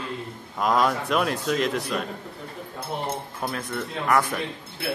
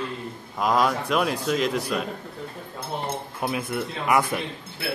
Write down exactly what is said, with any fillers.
好，只有你吃椰子水。然后后面是阿神。